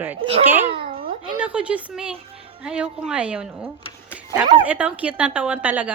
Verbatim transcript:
skirt. Okay? Ay, naku, Diyos me. Ayaw ko nga yun, oh. Tapos, ito ang cute na tawan talaga.